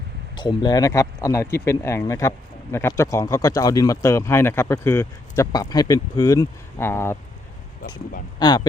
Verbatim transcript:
ถมแล้วนะครับอันไหนที่เป็นแอ่งนะครับนะครับเจ้าของเขาก็จะเอาดินมาเติมให้นะครับก็คือจะปรับให้เป็นพื้นอ่าปัจจุบันอ่า